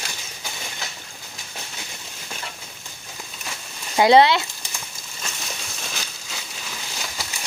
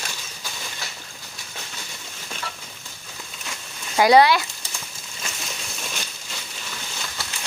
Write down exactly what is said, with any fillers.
ใส่เลย